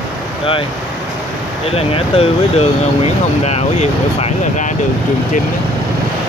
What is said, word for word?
Rồi, đây là ngã tư với đường Nguyễn Hồng Đào, cái gì phải phải là ra đường Trường Chinh đó.